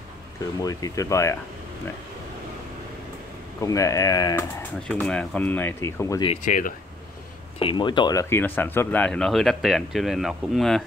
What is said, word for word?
Khử mùi thì tuyệt vời ạ. Đấy. Công nghệ nói chung là con này thì không có gì để chê rồi. Chỉ mỗi tội là khi nó sản xuất ra thì nó hơi đắt tiền, cho nên nó cũng